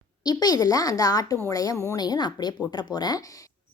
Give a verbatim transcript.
இப்போ இதில் அந்த ஆட்டு மூளையை மூணையும் நான் அப்படியே போட்டுற போகிறேன்.